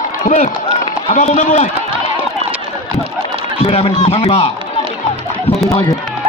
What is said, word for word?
홈을 아마 보면 뭐라 그러면 상황이 봐.